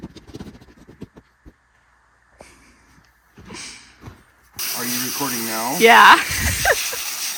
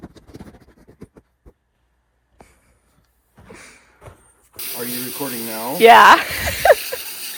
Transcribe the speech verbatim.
Are you recording now? Yeah.